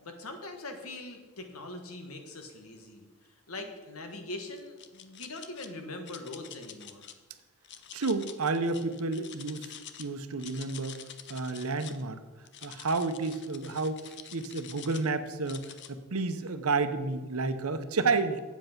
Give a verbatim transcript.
But sometimes I feel technology makes us lazy. Like navigation, we don't even remember roads anymore. True, earlier people used, used to remember uh, landmark, uh, how it is, uh, how it's uh, Google Maps. Uh, uh, please uh, guide me like a child.